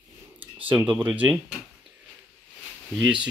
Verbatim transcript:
Всем добрый день. Есть